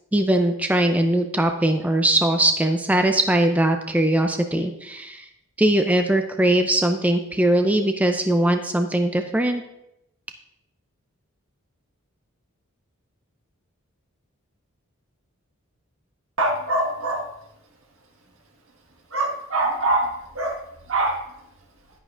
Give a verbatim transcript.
Even trying a new topping or sauce can satisfy that curiosity. Do you ever crave something purely because you want something different?